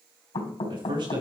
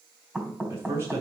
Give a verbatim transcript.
At first I